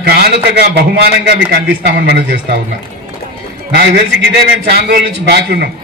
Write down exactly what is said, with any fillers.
కానుకగా బహుమానంగా మీకు అందిస్తామని మనం చేస్తా ఉన్నాం. నాకు తెలిసి ఇదే మేము చాలా రోజుల నుంచి బాకీ ఉన్నాం.